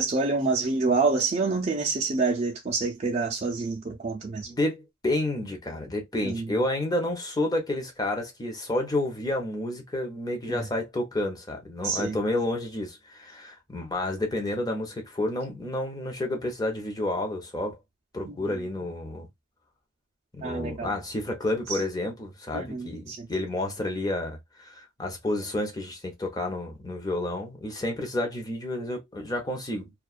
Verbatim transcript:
tu olha umas videoaulas assim ou não tem necessidade, daí tu consegue pegar sozinho por conta mesmo? Depende, cara, depende. Hum, Eu ainda não sou daqueles caras que só de ouvir a música meio que já é, sai tocando, sabe? Não, eu tô sim. meio longe disso. Mas dependendo da música que for, não, não, não chega a precisar de videoaula, eu só procuro ali no, Ah, no legal. ah, Cifra Club, por exemplo, sabe? Uhum, Que sim. ele mostra ali a, as posições que a gente tem que tocar no, no violão. E sem precisar de vídeo, eu, eu já consigo.